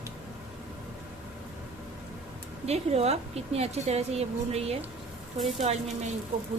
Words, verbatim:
देख रहे हो आप कितनी अच्छी तरह से ये भून रही है। थोड़े से ऑयल में मैं इनको भून